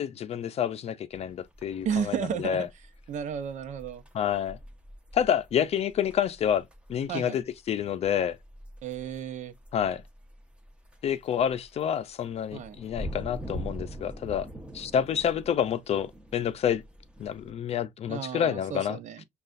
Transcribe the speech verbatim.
自分でサーブしなきゃいけないんだっていう考えなんでなるほどなるほど。はい。ただ焼肉に関しては人気が出てきているので、えはい。抵抗ある人はそんなにはいいないかなと思うんですが、ただしゃぶしゃぶとかもっとめんどくさいな、いや同じくらいあなあ、のかな。そうですよね。